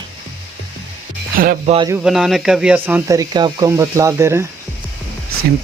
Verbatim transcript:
अरे बाजू बनाने का भी आसान तरीका आपको हम बतला दे रहे हैं। सिंपल